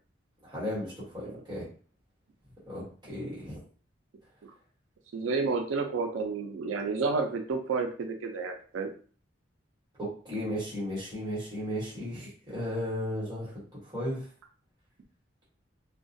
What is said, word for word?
حاليا مش توب فايف. اوكي. اوكي. بس زي ما قلت لك هو كان يعني ظهر في التوب فايف كده كده يعني فاهم. اوكي ماشي ماشي ماشي ماشي. آه ظهر في التوب فايف.